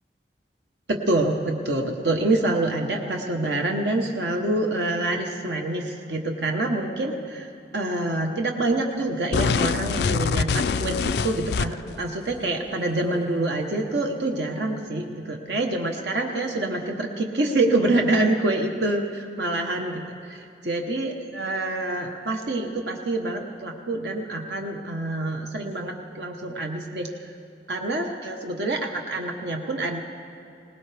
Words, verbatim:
Betul betul betul, ini selalu ada pas lebaran dan selalu, eee, laris manis gitu karena mungkin, eee, tidak banyak juga ya orang yang menyediakan kue itu gitu kan, maksudnya kayak pada zaman dulu aja tuh itu jarang sih gitu, kayaknya zaman sekarang kayaknya sudah makin terkikis sih keberadaan kue itu malahan gitu. Jadi, eee, pasti itu pasti banget laku dan akan, eee, sering banget langsung habis deh, karena, eee, sebetulnya anak-anaknya pun ad